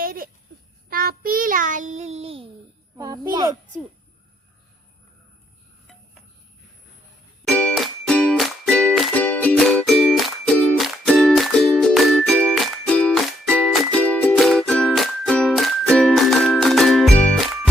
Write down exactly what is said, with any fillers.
Papi Lali. Papi Lechu.